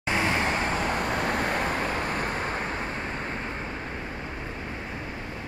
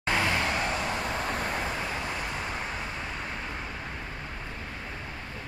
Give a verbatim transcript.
(no speech)